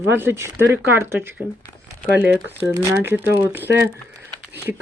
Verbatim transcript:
двадцять чотири карточки колекції. Значить, оце